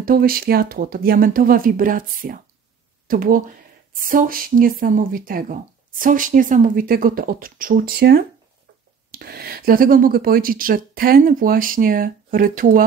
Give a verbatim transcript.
diamentowe światło, ta diamentowa wibracja. To było coś niesamowitego. Coś niesamowitego to odczucie. Dlatego mogę powiedzieć, że ten właśnie rytuał